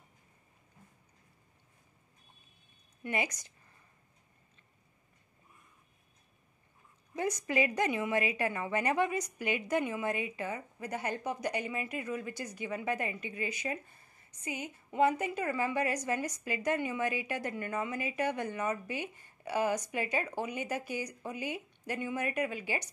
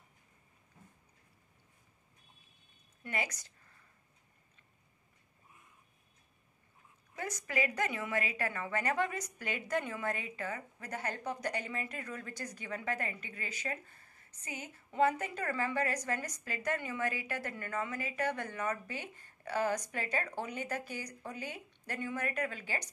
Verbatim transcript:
Next, we'll split the numerator now. Whenever we split the numerator with the help of the elementary rule which is given by the integration, see, one thing to remember is when we split the numerator, the denominator will not be uh, splitted. Only the case, only the numerator will get